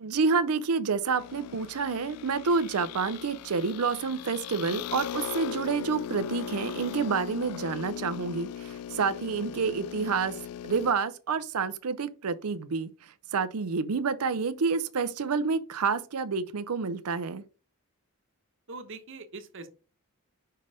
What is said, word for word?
जी हाँ, देखिए जैसा आपने पूछा है, मैं तो जापान के चेरी ब्लॉसम फेस्टिवल और उससे जुड़े जो प्रतीक हैं, इनके बारे में जानना चाहूँगी। साथ ही इनके इतिहास, रिवाज और सांस्कृतिक प्रतीक भी। साथ ही ये भी बताइए कि इस फेस्टिवल में खास क्या देखने को मिलता है। तो देखिए इस फेस्ट